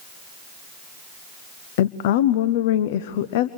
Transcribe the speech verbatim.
And I'm wondering if whoever